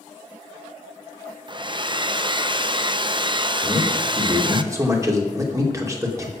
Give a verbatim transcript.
So much as let me touch the tip.